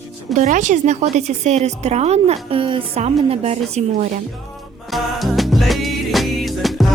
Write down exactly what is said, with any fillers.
До речі, знаходиться цей ресторан е, саме на березі моря.